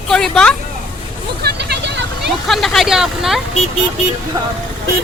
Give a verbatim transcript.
কৰিব মুখখন দেখাই দিয়ক আপুনি মুখখন দেখাই দিয়ক আপোনাৰ